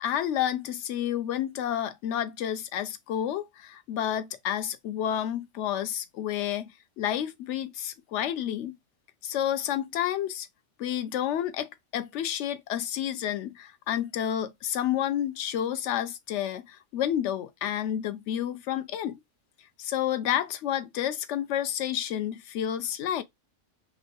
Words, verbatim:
I learned to see winter not just as cold, but as warm pause where life breathes quietly. So sometimes we don't ac- appreciate a season until someone shows us their window and the view from it. So that's what this conversation feels like.